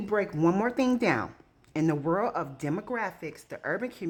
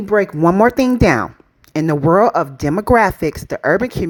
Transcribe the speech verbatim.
Break one more thing down. In the world of demographics, the urban community